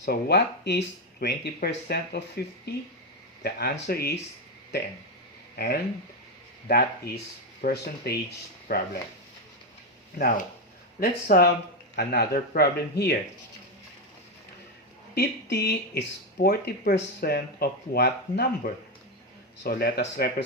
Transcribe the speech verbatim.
So what is twenty percent of fifty? The answer is ten. And that is percentage problem. Now, let's solve another problem here. fifty is forty percent of what number? So let us represent